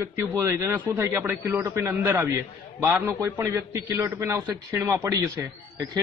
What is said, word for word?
વ્યક્તિ ઉભો થાય તેને શું થાય કે આપણે કિલોટોપીના અંદર આવીએ, બહારનો કોઈ પણ વ્યક્તિ કિલોટોપીના આવશે ખીણમાં પડી જશે.